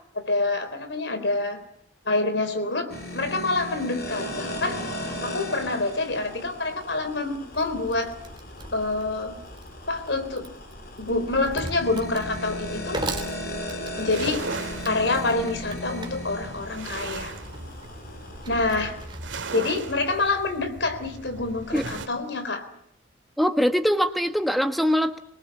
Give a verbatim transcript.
ada apa namanya, ada airnya surut, mereka malah mendekat. Bahkan aku pernah baca di artikel mereka malah mem- membuat eh, apa letu- bu- meletusnya Gunung Krakatau ini tuh menjadi area pariwisata untuk orang-orang kaya. Nah, jadi mereka malah mendekat nih ke Gunung Krakataunya, Kak. Oh, berarti tuh waktu itu nggak langsung meletus